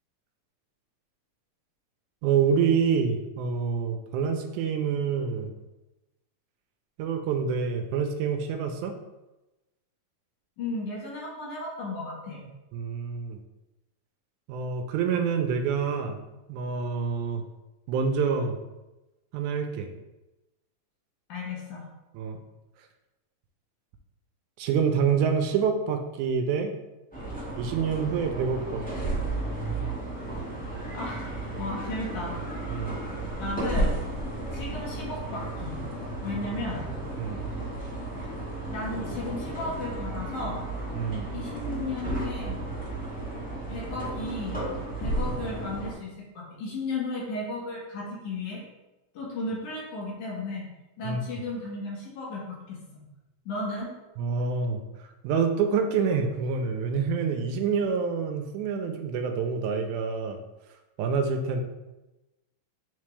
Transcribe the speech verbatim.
어, 우리, 어, 밸런스 게임을 해볼 건데, 밸런스 게임 혹시 해봤어? 음, 예전에 한번 해봤던 것 같아. 음, 어, 그러면은 내가, 어, 먼저 하나 할게. 알겠어. 어, 지금 당장 십억 받기 대 이십 년 후에 백억 받기. 아, 와, 재밌다. 음, 나는 지금 십억 받기. 왜냐면 음, 나는 지금 십억을 받아서 음. 이십 년 후에 백억이, 백억을 만들 수 있을 것 같아. 이십 년 후에 백억을 가지기 위해 또 돈을 불릴 거기 때문에 난 음. 지금 당장 십억을 받겠어. 너는? 어, 나도 똑같긴 해, 그거는. 왜냐면은 이십 년 후면은 좀 내가 너무 나이가 많아질 텐데,